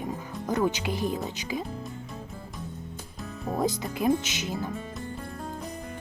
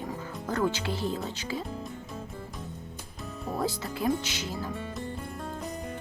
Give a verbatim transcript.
ручки гілочки ось таким чином.